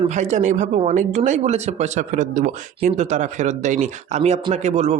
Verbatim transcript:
ভাইজান এইভাবে অনেকজনাই বলেছে পয়সা ফেরত দেবো, কিন্তু তারা ফেরত দেয়নি। আমি আপনাকে বলবো